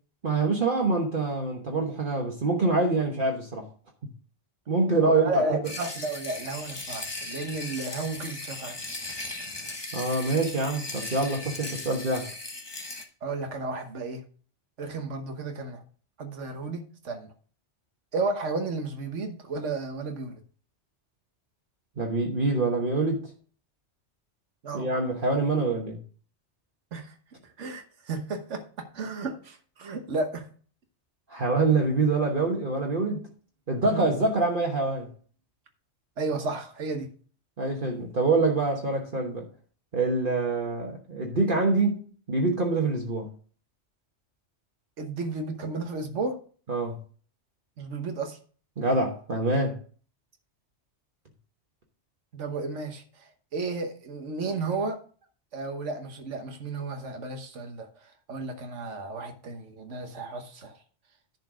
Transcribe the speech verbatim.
ما يا باشا بقى، ما انت ما انت برضه حاجه، بس ممكن عادي يعني، مش عارف الصراحه. ممكن اه ينفع لا كده. صح، لا لا لا، هو ينفع لان الهوا ممكن يتشاف عادي. اه ماشي يا عم، طب يلا خش انت السؤال بتاعك. اقول لك انا واحد بقى ايه رخم برضو كده، كان حد سألهولي، استنى. ايه هو الحيوان اللي مش بيبيض ولا ولا بيولد؟ لا بي- بيد ولا بيولد. ايه يا اه. عم، الحيوان المنوي ولا ايه؟ لا. حيوان لا بيبيض ولا بيولد ولا بيولد. الذكر مم. الذكر يا عم، اي حيوان. ايوه صح، هي دي. اي خدمه. طب اقول لك بقى، اسالك سؤال بقى. ال- الديك عندي بيبيض كام بيضه في الاسبوع؟ الديك بيبيض كام مرة في الاسبوع؟ اه. مش بيبيض اصلا. جدع فهمان. ده بقى ماشي. ايه مين هو؟ او لا مش لا مش مين هو، لا، بلاش السؤال ده. اقول لك انا واحد تاني، ده سهل، حاسه سهل.